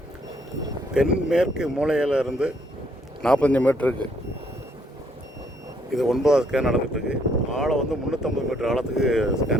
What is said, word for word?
தென்மேற்கு மூலையிலிருந்து நாற்பத்தஞ்சு மீட்டருக்கு இது ஒன்பதாவது ஸ்கேன் நடந்துகிட்ருக்கு. ஆழம் வந்து முந்நூற்றம்பது மீட்டர் ஆழத்துக்கு ஸ்கேன்